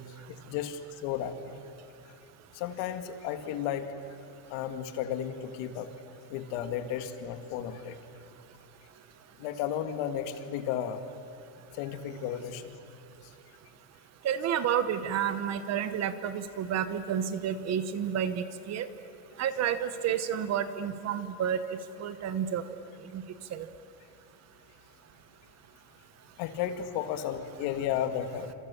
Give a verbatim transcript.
It's just so rapid. Sometimes I feel like I'm struggling to keep up with the latest smartphone update, let alone the next big uh, scientific revolution. Tell me about it. Um, my current laptop is probably considered ancient by next year. I try to stay somewhat informed, but it's full-time job in itself. I try to focus on area that uh,